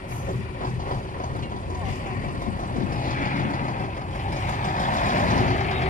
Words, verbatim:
(no speech)